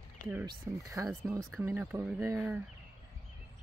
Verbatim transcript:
There's some cosmos coming up over there.